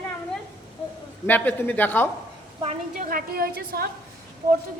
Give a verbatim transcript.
ম্যাপে তুমি দেখাও। বাণিজ্য ঘাঁটি হয়েছে সব পর্তুগিজ